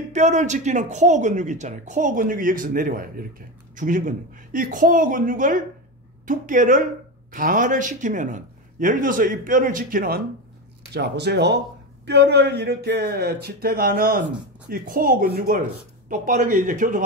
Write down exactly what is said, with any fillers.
뼈를 지키는 코어 근육이 있잖아요. 코어 근육이 여기서 내려와요. 이렇게 중심 근육. 이 코어 근육을 두께를 강화를 시키면은, 예를 들어서 이 뼈를 지키는, 자 보세요. 뼈를 이렇게 지탱하는 이 코어 근육을 똑바르게 이제 교정